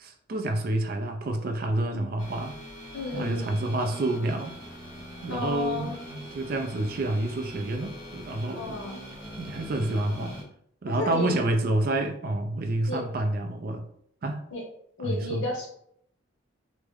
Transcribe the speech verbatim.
不是讲水彩啦 ，poster color 那种画画，嗯、还有尝试画素描，然后就这样子去了艺术学院了，然后还是很喜欢画。然后到目前为止，我在哦，我已经上班了，我啊，你你你的